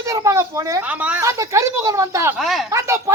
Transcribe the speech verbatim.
போனேன். அந்த கரிமுகன் வந்தான். அந்த